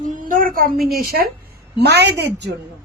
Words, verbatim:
সুন্দর কম্বিনেশন মায়েদের জন্য।